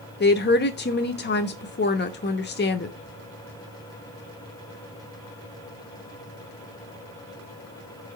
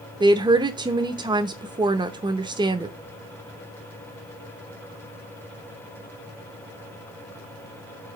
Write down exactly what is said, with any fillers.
They had heard it too many times before not to understand it.